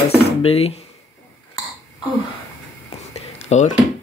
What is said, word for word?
बस बेरी और